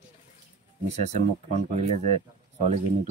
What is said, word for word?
মিছেছে মোক ফোন কৰিলে যে ছোৱালীজনী